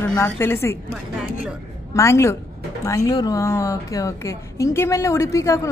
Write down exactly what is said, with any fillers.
నాకు తెలిసి Mangalore Mangalore okay okay ఇంకేమైనా ఉడిపి కాకుండా